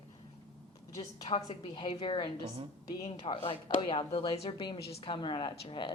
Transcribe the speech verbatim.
just toxic behavior and just mm-hmm. being to- like, oh yeah, the laser beam is just coming right at your head.